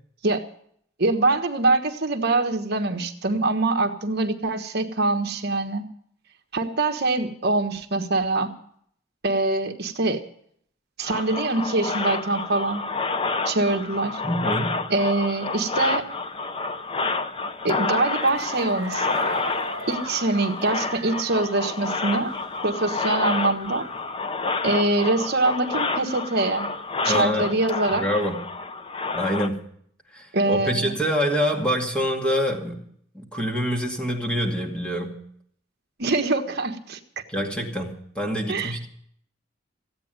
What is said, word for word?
Ya, ya ben de bu belgeseli bayağıdır izlememiştim ama aklımda birkaç şey kalmış yani. Hatta şey olmuş mesela e, işte sen dedin ya on iki yaşındayken falan çağırdılar. Hı? E, işte e, galiba şey olmuş. İlk hani gerçekten ilk sözleşmesini profesyonel anlamda e, restorandaki bir peçeteye şartları Ha, yazarak bravo. Aynen. O e, peçete hala Barcelona'da kulübün müzesinde duruyor diye biliyorum. yok artık. Gerçekten. Ben de gitmiştim.